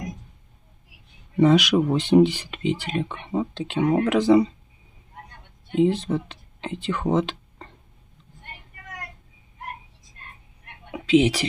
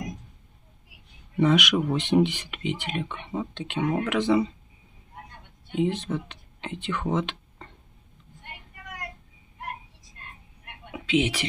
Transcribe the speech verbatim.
наши восемьдесят петелек. Вот таким образом из вот этих вот петель.